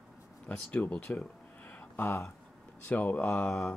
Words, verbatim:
That's doable too. Uh, so uh,